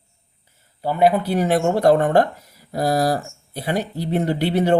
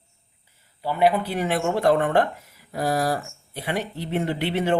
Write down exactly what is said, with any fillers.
তো আমরা এখন কী নির্ণয় করবো, তাহলে আমরা এখানে ই বিন্দু ডি বিন্দুর